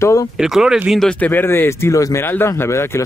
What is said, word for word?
todo. El color es lindo, este verde estilo esmeralda, la verdad que lo